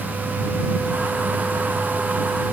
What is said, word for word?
(no speech)